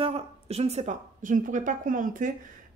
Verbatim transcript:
Je ne sais pas, je ne pourrais pas commenter.